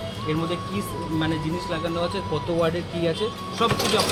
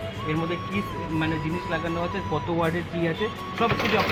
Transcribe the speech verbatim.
এর মধ্যে কি মানে জিনিস লাগানো আছে, কত ওয়ার্ডের কি আছে সব কিছু